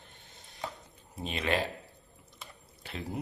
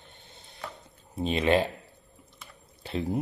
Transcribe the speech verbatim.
นี่แหละถึง